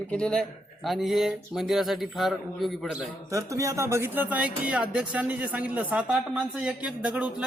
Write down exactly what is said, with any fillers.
केलेलं आहे आणि हे मंदिरासाठी फार उपयोगी पडत आहे. तर तुम्ही आता बघितलंच आहे की अध्यक्षांनी जे सांगितलं सात आठ माणसं एक एक दगड उचलायचं